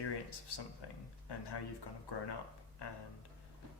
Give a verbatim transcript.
experience of something and how you've kind of grown up and